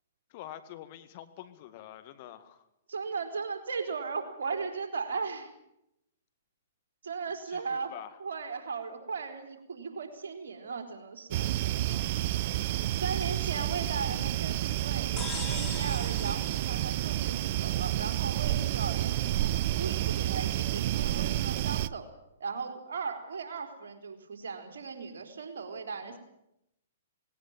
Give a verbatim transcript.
这还最后没一枪崩死他，真的。真的真的这种人活着真的哎，真的是坏好坏人一一活千年啊，真的是。三年前魏大人的真是因为他因尔杨他的特别走了，然后魏二来为什么刚走，然后二魏二夫人就出现了，这个女的深得魏大人。